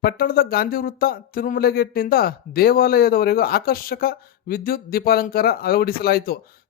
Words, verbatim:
ಪಟ್ಟಣದ ಗಾಂಧಿ ವೃತ್ತ ತಿರುಮಲ ಗೇಟ್ನಿಂದ ದೇವಾಲಯದವರೆಗೂ ಆಕರ್ಷಕ ವಿದ್ಯುತ್ ದೀಪಾಲಂಕಾರ ಅಳವಡಿಸಲಾಯಿತು.